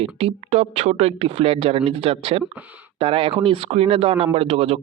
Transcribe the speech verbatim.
tiptop ছোট একটি flat যারা নিতে চাচ্ছেন তারা এখন স্ক্রিনে দেওয়া নাম্বারে যোগাযোগ